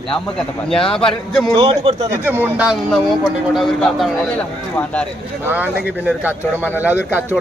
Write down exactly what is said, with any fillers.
ഞാൻ മുണ്ടാകുന്ന പിന്നെ ഒരു കച്ചവടം പറഞ്ഞാൽ അതൊരു കച്ചവടം